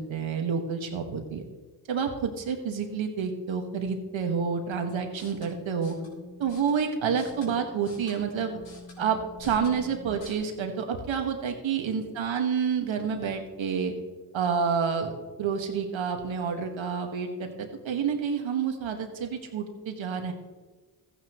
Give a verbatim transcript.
होते हैं, local shop होती है। जब आप खुद से फिज़िकली देखते हो, खरीदते हो, ट्रांज़ैक्शन करते हो, तो वो एक अलग तो बात होती है, मतलब आप सामने से परचेज़ करते हो। अब क्या होता है कि इंसान घर में बैठ के अ, ग्रोसरी का, अपने ऑर्डर का वेट करता है, तो कहीं न कहीं हम उस आदत से भी छूटते जा रहे हैं।